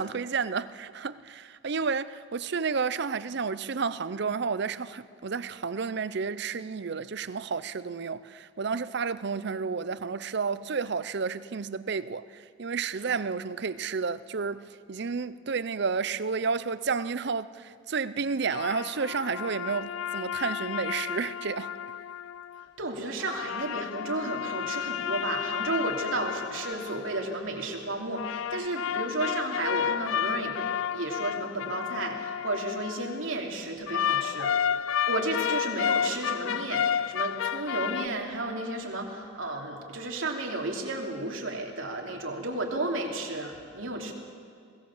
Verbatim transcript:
推荐的，因为我去那个上海之前，我是去一趟杭州，然后我在上海，我在杭州那边直接吃抑郁了，就什么好吃的都没有。我当时发这个朋友圈说，我在杭州吃到最好吃的是 Teams 的贝果，因为实在没有什么可以吃的，就是已经对那个食物的要求降低到最冰点了。然后去了上海之后，也没有怎么探寻美食，这样。但我觉得上海应该比杭州很好吃很多吧？杭州我知道是是所谓的什么美食荒漠，但是比如说上海，我看到很多人也会也说什么本包菜，或者是说一些面食特别好吃。我这次就是没有吃什么面，什么葱油面，还有那些什么嗯，就是上面有一些卤水的那种，就我都没吃。你有吃？